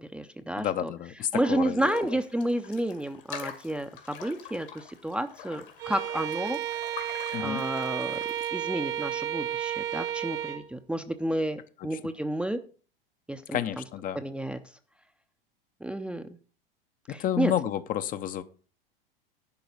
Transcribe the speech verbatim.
побережье, да, что Да-да-да-да, из мы же такого не знаем, раздела. если мы изменим, а, те события, ту ситуацию, как оно, Мгм. а, изменит наше будущее, да, к чему приведет. Может быть, Так мы не точно. будем мы, если м там Конечно, что-то да. поменяется. Мгм. Это Нет. много вопросов вызыв